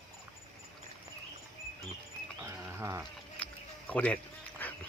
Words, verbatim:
โคเด็ด